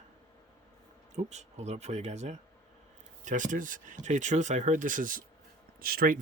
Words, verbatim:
Oops, hold it up for you guys there. Testers. To tell you the truth, I heard this is straight